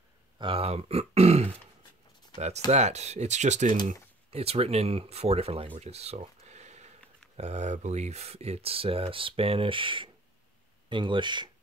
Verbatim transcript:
Um, that's that. It's just in, it's written in four different languages. So uh, I believe it's uh, Spanish, English,